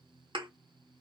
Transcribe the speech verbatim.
(no speech)